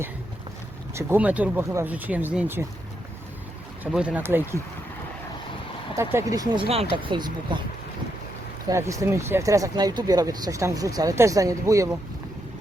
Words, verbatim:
Czy gumę turbo chyba wrzuciłem zdjęcie. To były te naklejki. A tak to ja kiedyś nie używałem tak Facebooka. To jak jestem, jak teraz jak na YouTubie robię, to coś tam wrzucę, ale też zaniedbuję, bo